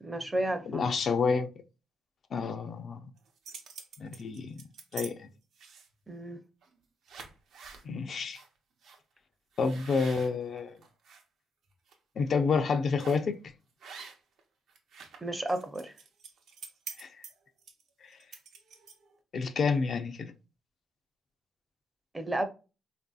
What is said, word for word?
مشوية على الشواية. اه دي رايقة دي. مم. ماشي. طب آه، انت اكبر حد في اخواتك؟ مش أكبر. الكام يعني كده؟ اللي قبل